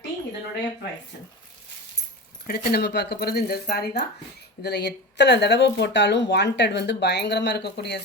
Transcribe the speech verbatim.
இதனுடைய ப்ரைஸ். அடுத்து நம்ம பார்க்க போகிறது இந்த சாரீ தான். இதில் எத்தனை தடவை போட்டாலும் வாண்டட் வந்து பயங்கரமாக இருக்கக்கூடிய